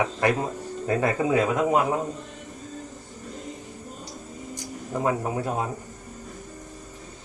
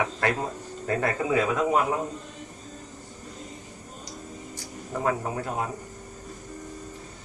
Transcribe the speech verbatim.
ไปไหนๆก็เหนื่อยมาทั้งวันแล้วน้ำมันต้องไม่ร้อน